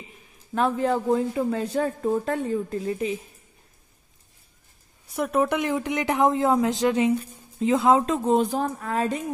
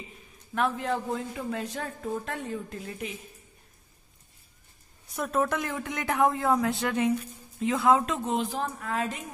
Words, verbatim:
Now we are going to measure total utility. So total utility, how you are measuring? You have to goes on adding